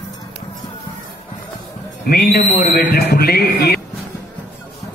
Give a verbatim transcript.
மீண்டும் ஒரு வெற்றி புள்ளி.